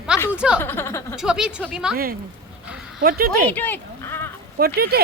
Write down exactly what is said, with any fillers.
মা তুলছো ছবি ছবি মা পোর্ট্রেটে পোর্ট্রেটে